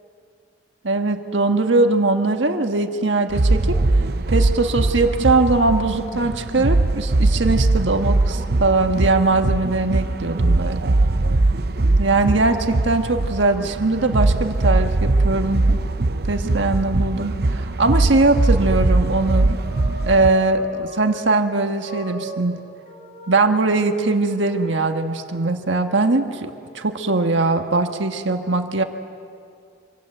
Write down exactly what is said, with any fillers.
Evet, donduruyordum onları zeytinyağıyla çekip pesto sosu yapacağım zaman buzluktan çıkarıp üst- içine işte domates falan diğer malzemelerini ekliyordum böyle. Yani gerçekten çok güzeldi. Şimdi de başka bir tarif yapıyorum. Fesleğenle buldum. Ama şeyi hatırlıyorum onu. Ee, sen sen böyle şey demiştin. Ben burayı temizlerim ya demiştim mesela. Ben dedim ki çok zor ya bahçe işi yapmak. Ya